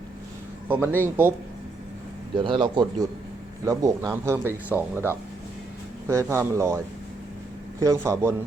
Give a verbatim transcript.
พอมันนิ่งปุ๊บเดี๋ยวถ้าเรากดหยุดแล้วบวกน้ำเพิ่มไปอีกสองระดับเพื่อให้ผ้ามันลอยเครื่องฝาบน